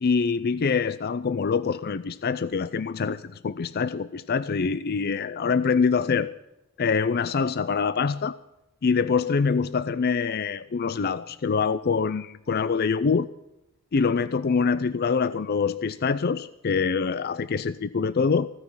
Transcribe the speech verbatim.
y vi que estaban como locos con el pistacho, que hacían muchas recetas con pistacho, con pistacho, y, y eh, ahora he emprendido a hacer eh, una salsa para la pasta, y de postre me gusta hacerme unos helados, que lo hago con, con algo de yogur, y lo meto como una trituradora con los pistachos, que hace que se triture todo,